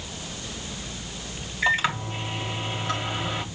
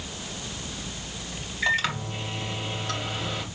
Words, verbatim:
(no speech)